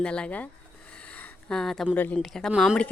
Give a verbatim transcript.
అలాగా తమ్ముడు వాళ్ళ ఇంటికాడ మామిడి